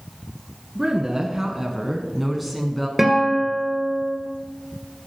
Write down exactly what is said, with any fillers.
Brenda, however, noticing Bella